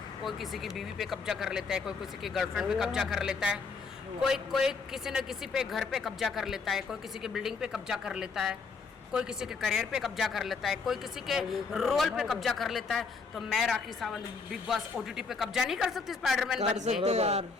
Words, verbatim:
कोई किसी की बीवी पे कब्जा कर लेता है, कोई किसी की गर्लफ्रेंड पे कब्जा कर लेता है, कोई कोई किसी न किसी पे घर पे कब्जा कर लेता है, कोई किसी की बिल्डिंग पे कब्जा कर लेता है, कोई किसी के करियर पे कब्जा कर लेता है, कोई किसी के रोल पे कब्जा कर लेता है। तो मैं Rakhi Sawant big boss OTT पे कब्जा नहीं कर सकती स्पाइडरमैन बन के?